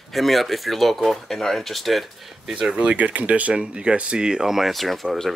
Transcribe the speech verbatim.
Hit me up if you're local and are interested. These are really good condition. You guys see all my Instagram photos.